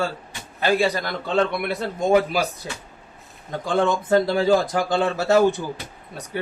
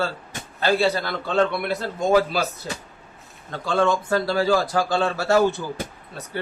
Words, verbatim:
આવી ગયા છે અને આનું કલર કોમ્બિનેશન બહુ જ મસ્ત છે અને કલર ઓપ્શન તમે જો છ કલર બતાવું છું અને